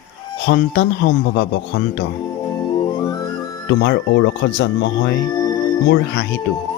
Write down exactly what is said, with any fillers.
সন্তান সম্ভৱা বসন্ত। তোমাৰ ঔৰসত জন্ম হয় মোৰ হাঁহিটো।